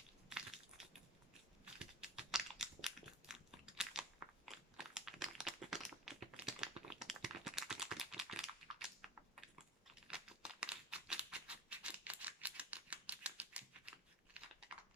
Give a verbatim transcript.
(no speech)